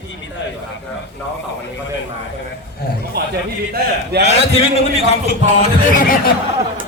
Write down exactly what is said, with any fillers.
พี่ปีเตอร์อยู่ครับแล้วน้องสองคนนี้เขาเดินมาใช่ไหมผมขอเจอพี่ปีเตอร์เดี๋ยวชีวิตมึงไม่มีความสุขพอใช่ไหม